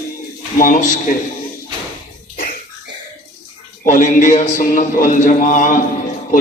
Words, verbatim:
মানুষকে all India সুন্নাত ওয়াল জামাআত